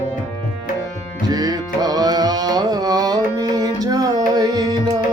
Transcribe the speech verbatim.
যেথায় আমি যাই না